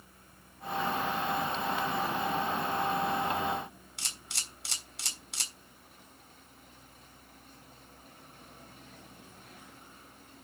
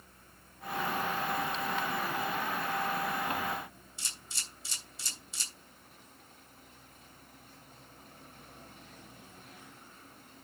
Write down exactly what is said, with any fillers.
(no speech)